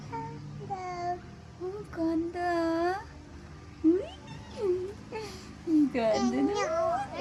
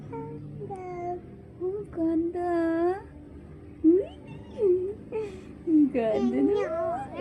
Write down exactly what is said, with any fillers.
Ganda. Uy, ganda na.